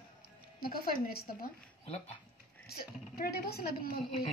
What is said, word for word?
Naka five minutes na ba? Wala pa. Pero diba sinabi mo mag-uwi